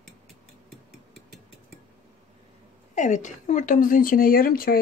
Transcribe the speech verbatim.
Evet, yumurtamızın içine yarım çay